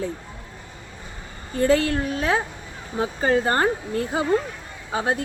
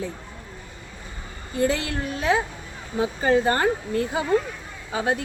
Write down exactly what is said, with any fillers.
இடையிலுள்ள மக்கள்தான் மிகவும் அவதி